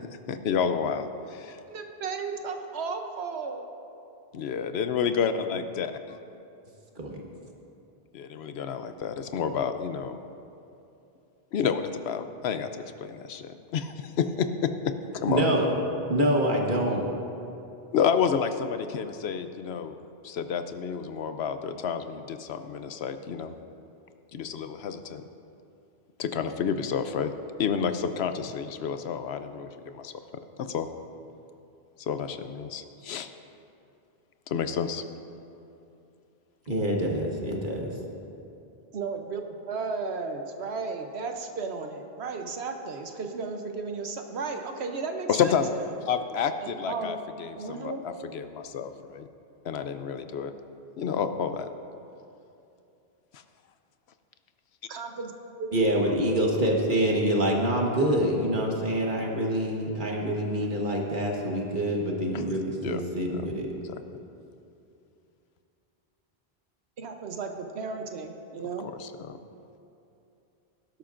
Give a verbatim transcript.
Y'all are wild. The names are awful. Yeah, it didn't really go down like that. Going. Yeah, it didn't really go down like that. It's more about, you know, you know what it's about. I ain't got to explain that shit. Come on. No, no, I don't. No, I wasn't like somebody came and say, you know, said that to me. It was more about there are times when you did something and it's like, you know, you're just a little hesitant to kind of forgive yourself, right? Even like subconsciously, you just realize, oh, I didn't really forgive myself. That's all. That's all that shit means. Does that make sense? Yeah, it does. It does. No, it really does. Right. That's spin on it. Right, exactly. It's because you haven't forgiven yourself. Right. Okay, yeah, that makes well, sense. Sometimes I've acted like oh. I forgave somebody. Mm-hmm. I forgave myself, right? And I didn't really do it. You know, all, all that. Yeah, when the ego steps in and you're like, no, I'm good. You know what I'm saying? I ain't really, I ain't really mean it like that, so we good. But then you really still yeah, sitting yeah, with it. Exactly. It happens like with parenting, you know? Of course, yeah.